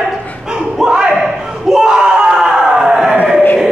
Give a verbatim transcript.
Why? Why?